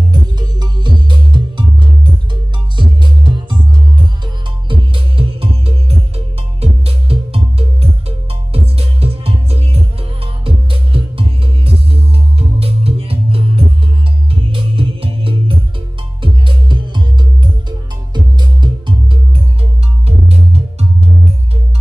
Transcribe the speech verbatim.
(no speech)